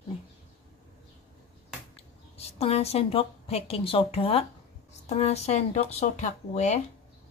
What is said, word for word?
Nih. Setengah sendok baking soda, setengah sendok soda kue,